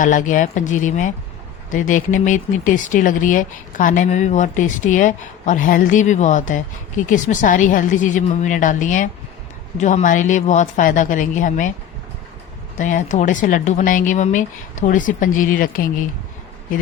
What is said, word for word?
डाला गया है पंजीरी में। तो ये देखने में इतनी टेस्टी लग रही है, खाने में भी बहुत टेस्टी है और हेल्दी भी बहुत है, क्योंकि इसमें सारी हेल्दी चीज़ें मम्मी ने डाली हैं जो हमारे लिए बहुत फ़ायदा करेंगी हमें। तो यहाँ थोड़े से लड्डू बनाएंगी मम्मी, थोड़ी सी पंजीरी रखेंगी।